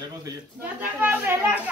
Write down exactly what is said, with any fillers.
Ya conseguí. Yo tengo